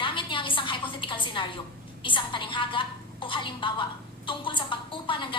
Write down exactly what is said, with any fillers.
Gamit niya ang isang hypothetical scenario, isang talinghaga o halimbawa tungkol sa pag-upa ng